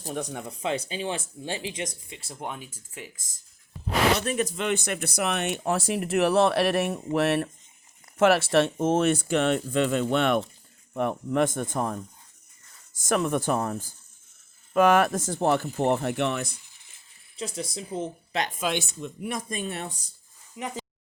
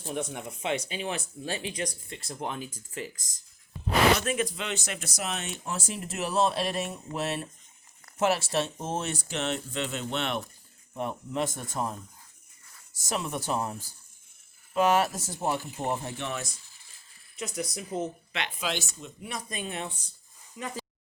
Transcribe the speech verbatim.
one doesn't have a face. Anyways, let me just fix up what I need to fix. I think it's very safe to say I seem to do a lot of editing when products don't always go very, very well. Well, most of the time. Some of the times. But this is what I can pull off, hey guys. Just a simple bat face with nothing else. Nothing.